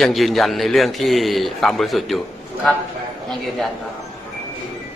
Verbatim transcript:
ยังยืนยันในเรื่องที่ความบริสุทธิ์อยู่ครับยังยืนยันครับ